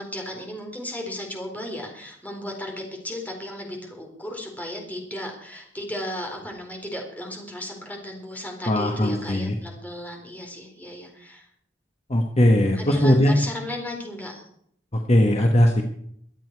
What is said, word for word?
Lonjakan ini mungkin saya bisa coba ya, membuat target kecil tapi yang lebih terukur supaya tidak tidak apa namanya, tidak langsung terasa berat dan bosan tadi itu Paham ya, Kak, ya, sih. pelan-pelan. Iya sih, iya iya. Oke, Ada terus la ada kemudian saran lain lagi nggak? oke, ada sih.